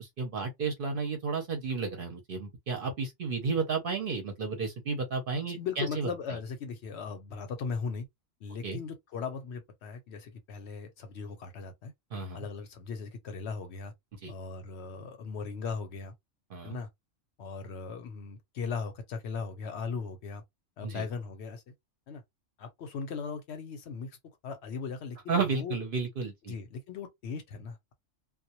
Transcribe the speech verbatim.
उसके बाद टेस्ट लाना ये थोड़ा-सा अजीब लग रहा है मुझे। क्या आप इसकी विधि बता पाएँगे? मतलब रेसिपी बता पाएँगे, जी, बिल्कुल कैसे मतलब बनता है अ, ये? जैसे कि देखिए अ, बनाता तो मैं हूँ नहीं, ओके। लेकिन जो थोड़ा बहुत मुझे पता है कि जैसे कि पहले सब्जियों को काटा जाता है, हाँ, हाँ। अलग-अलग सब्ज़ी जैसे कि करेला हो गया जी। और अ, मोरिंगा हो गया, है हाँ। ना? और उम, केला हो कच्चा केला हो गया, आलू हो गया अ, जी। बैंगन हो गया ऐसे, है ना? आपको सुन के लग रहा होगा कि यार ये सब मिक्स तो थोड़ा अजीब हो जाएगा लेकिन हाँ, वो बिल्कुल, बिल्कुल। जी। जी, लेकिन जो टेस्ट है ना